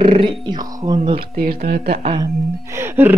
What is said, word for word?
Rigonert de aan.